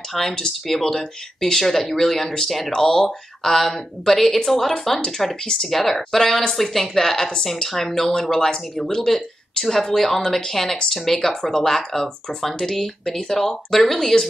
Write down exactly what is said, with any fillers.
time just to be able to be sure that you really understand it all. Um, but it, it's a lot of fun to try to piece together. But I honestly think that at the same time, Nolan relies maybe a little bit too heavily on the mechanics to make up for the lack of profundity beneath it all. But it really is